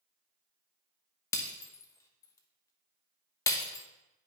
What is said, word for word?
(no speech)